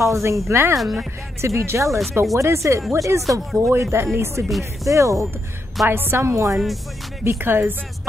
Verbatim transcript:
causing them to be jealous. But what is it? What is the void that needs to be filled by someone? Because